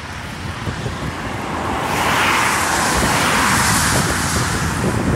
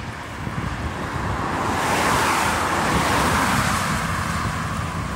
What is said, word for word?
(no speech)